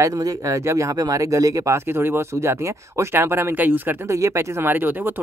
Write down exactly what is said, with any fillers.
शायद मुझे जब यहाँ पे हमारे गले के पास की थोड़ी बहुत सूज जाती हैं उस टाइम पर हम इनका यूज़ करते हैं, तो ये पैचेस हमारे जो होते हैं वो